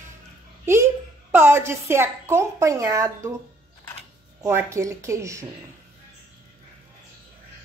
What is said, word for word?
E pode ser acompanhado com aquele queijinho.